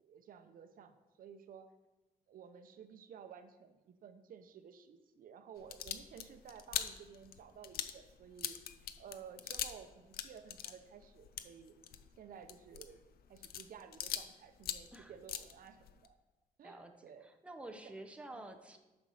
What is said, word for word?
这样一个项目，所以说我们是必须要完成一份正式的实习。然后我我目前是在巴黎这边找到了一份，所以呃之后可能七月份才会开始，所以现在就是开始居家的一个状态，顺便写写论文啊什么的。了解。那我学校